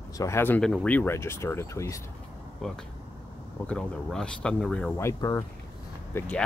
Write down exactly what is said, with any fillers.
So it hasn't been re-registered at least. Look, look at all the rust on the rear wiper. The gas